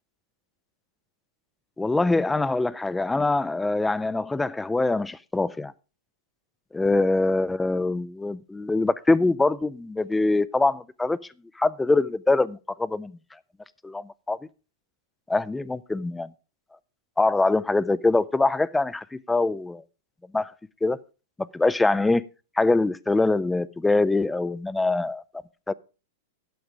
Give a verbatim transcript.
والله أنا هاقول لك حاجة، أنا آآ يعني أنا واخدها كهواية مش احتراف يعني. آآ وب اللي باكتبه برضه ما بي طبعًا ما بيتعرضش لحد غير الدايرة المقرّبة منّي، يعني الناس اللي هم أصحابي، أهلي، ممكن يعني أعرض عليهم حاجات زي كده وبتبقى حاجات يعني خفيفة ودمها خفيف كده، ما بتبقاش يعني إيه، حاجة للاستغلال التجاري أو إن أنا أبقى مهتم.